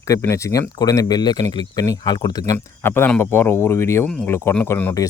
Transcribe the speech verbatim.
Subscribe பண்ணி வச்சுங்க. கூட இந்த பெல் ஐக்கனை கிளிக் பண்ணி ஆல் கொடுத்துங்க. அப்போ தான் நம்ம போகிற ஒவ்வொரு வீடியோவும் உங்களுக்கு உடனுக்குடன் நோட்டிஃபிகேஷன்